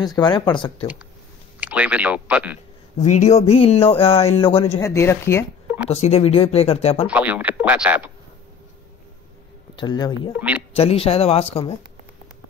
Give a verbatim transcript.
इसके बारे में पढ़ सकते हो। प्ले वीडियो बटन, वीडियो भी इन, लो, आ, इन लोगों ने जो है दे रखी है, तो सीधे वीडियो ही प्ले करते हैं अपन। व्हाट्सएप चल जा भैया, चलिए शायद आवाज कम है।